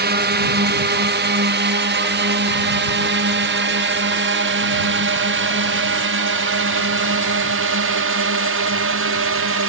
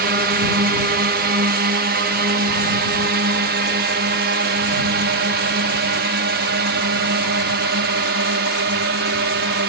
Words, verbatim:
(no speech)